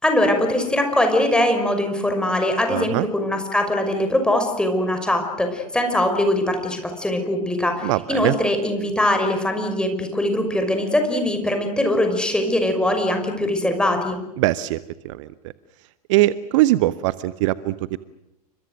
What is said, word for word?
Allora, potresti raccogliere idee in modo informale, ad esempio Ah-ah, con una scatola delle proposte o una chat, senza obbligo di partecipazione pubblica. va bene. Inoltre, invitare le famiglie in piccoli gruppi organizzativi permette loro di scegliere ruoli anche più riservati. Beh sì, effettivamente. E come si può far sentire appunto che